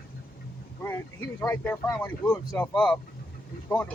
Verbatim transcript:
when he was right there front when he blew himself up. He was going to